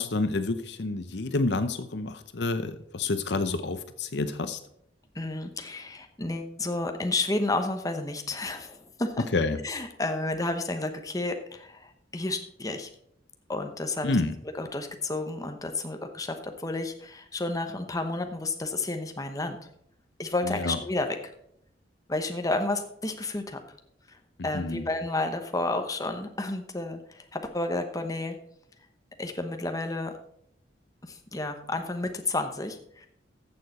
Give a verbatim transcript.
du dann, äh, wirklich in jedem Land so gemacht, äh, was du jetzt grade so aufgezählt hast? Hm, ne, so in Schweden ausnahmsweise nicht. Okay. Äh, da habe ich dann gesagt: „Okay, hier studiere ich.“ Und das habe ich zum Mhm. Glück auch durchgezogen und das zum Glück auch geschafft, obwohl ich schon nach 'n paar Monaten wusste, das ist hier nicht mein Land. Ich wollte eigentlich schon Ja. wieder weg, weil ich schon wieder irgendwas nicht gefühlt habe, äh, wie bei Mhm. den Wahlen davor auch schon und, äh, habe aber gesagt: „Boah, ne, ich bin mittlerweile, ja, Anfang, Mitte zwanzig.